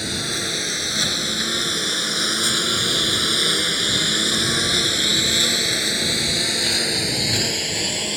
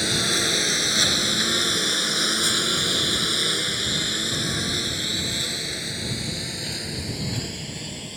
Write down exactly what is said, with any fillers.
(no speech)